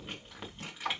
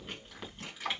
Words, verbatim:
(no speech)